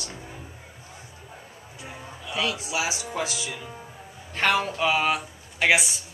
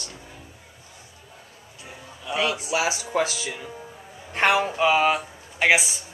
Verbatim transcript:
Uh, last question. How, uh, I guess,